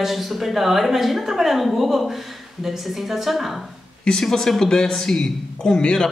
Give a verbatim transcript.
Eu acho super da hora. Imagina trabalhar no Google, deve ser sensacional. E se você pudesse comer a